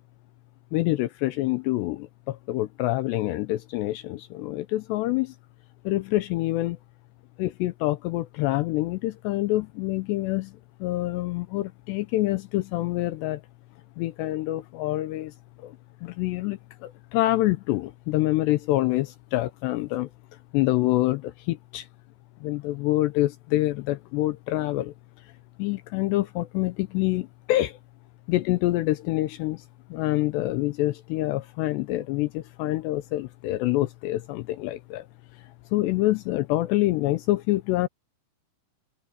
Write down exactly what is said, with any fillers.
Very refreshing to talk about traveling and destinations. You know, it is always refreshing. Even if you talk about traveling, it is kind of making us um, or taking us to somewhere that we kind of always really travel to. The memory is always stuck, and um, the word hit, when the word is there, that word travel, we kind of automatically get into the destinations, and uh, we just yeah find there, we just find ourselves there, lost there, something like that. So it was uh, totally nice of you to